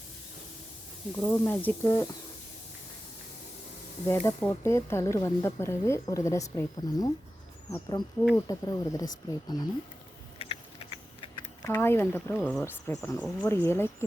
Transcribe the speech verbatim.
Grow magic விதை போட்டு தளிர் வந்த பிறகு ஒரு தடவை ஸ்ப்ரே பண்ணணும். அப்புறம் பூ விட்ட பிறகு ஒரு தடவை ஸ்ப்ரே பண்ணணும். காய் வந்த பிறகு ஒவ்வொரு ஸ்ப்ரே பண்ணணும். ஒவ்வொரு இலைக்கு